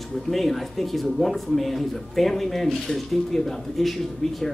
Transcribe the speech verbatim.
with me, and I think he's a wonderful man. He's a family man. He cares deeply about the issues that we care